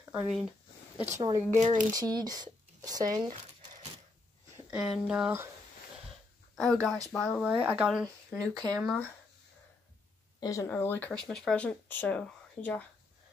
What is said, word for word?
I mean, it's not a guaranteed thing. And, uh, oh guys, by the way, I got a new camera. It's an early Christmas present, so, yeah.